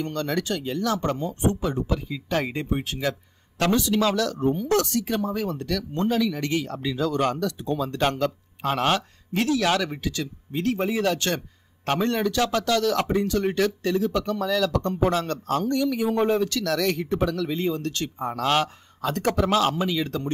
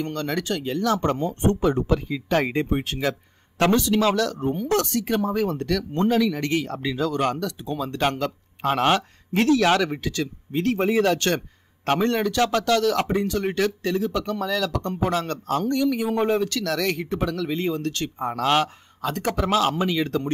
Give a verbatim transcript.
இவங்க நடிச்ச எல்லா படமும் சூப்பர் டூப்பர் ஹிட் ஆகிட்டே போயிடுச்சுங்க. தமிழ் சினிமாவில் ரொம்ப சீக்கிரமாவே வந்துட்டு முன்னணி நடிகை அப்படின்ற ஒரு அந்தஸ்துக்கும் வந்துட்டாங்க. ஆனா விதி யாரை விட்டுச்சு? விதி வழியதாச்சு. தமிழ் நடிச்சா பத்தாது அப்படின்னு சொல்லிட்டு தெலுங்கு பக்கம் மலையாள பக்கம் போனாங்க. அங்கேயும் இவங்கள வச்சு நிறைய ஹிட் படங்கள் வெளியே வந்துச்சு. ஆனா அதுக்கப்புறமா அம்மணி எடுத்த முடிவு